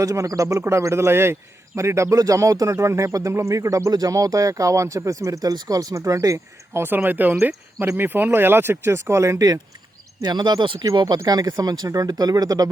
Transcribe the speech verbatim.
రోజు మనకు డబ్బులు కూడా విడుదలయ్యాయి. మరి డబ్బులు జమ అవుతున్నటువంటి నేపథ్యంలో మీకు డబ్బులు జమ అవుతాయా కావా అని చెప్పేసి మీరు తెలుసుకోవాల్సినటువంటి అవసరం అయితే ఉంది. మరి మీ ఫోన్లో ఎలా చెక్ చేసుకోవాలేంటి? ఈ అన్నదాత సుఖీభవ పథకానికి సంబంధించినటువంటి తొలి విడత డబ్బులు